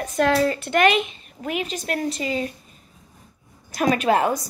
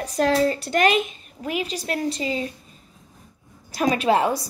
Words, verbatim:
So today we've just been to Tunbridge Wells